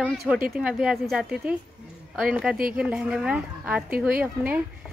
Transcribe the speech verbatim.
हम छोटी थी मैं भी ऐसी जाती थी और इनका देखिए लहंगे में आती हुई अपने